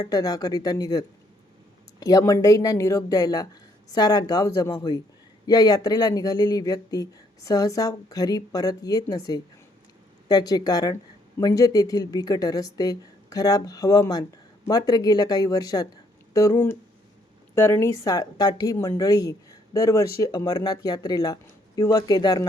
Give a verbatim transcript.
टनाकरिता निघत या मंडळींना निरोप द्यायला सारा गाव जमा होई. या यात्रेला निघालेली व्यक्ती सहसा घरी परत येत नसे. त्याचे कारण म्हणजे तेथील बिकट रस्ते, खराब हवामान. मात्र गेल्या काही वर्षात तरुण तरणी सा ताठी मंडळीही दरवर्षी अमरनाथ यात्रेला किंवा केदारनाथ